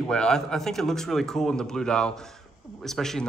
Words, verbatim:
Well, I, th I think it looks really cool in the Blue Dial, especially in